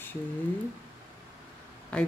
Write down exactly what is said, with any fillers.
Puxei. Aí,